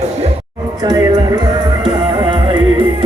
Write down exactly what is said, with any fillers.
ใจละลาย